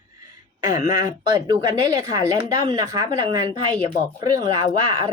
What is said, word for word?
อ่ามาเปิดดูกันได้เลยค่ะแรนดอมนะคะพลังงานไพ่อย่าบอกเรื่องราวว่า